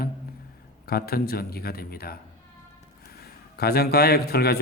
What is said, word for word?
같은 전기가 됩니다. 가정가액 털과